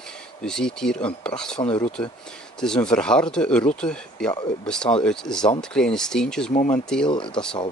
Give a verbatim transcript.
U ziet hier een pracht van een route. Het is een verharde route, ja, bestaat uit zand, kleine steentjes momenteel. Dat zal